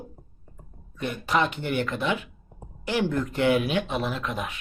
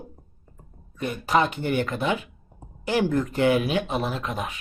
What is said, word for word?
ve ta ki nereye kadar? En büyük değerini alana kadar.